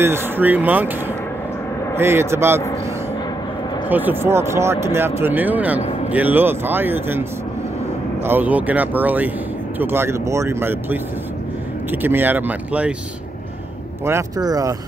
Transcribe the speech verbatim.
This is Street Monk. Hey, it's about close to four o'clock in the afternoon. I'm getting a little tired since I was woken up early, two o'clock in the morning, by the police kicking me out of my place. But after uh,